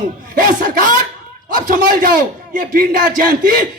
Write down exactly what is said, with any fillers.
ए सरकार अब संभल जाओ, ये भिंडा जयंती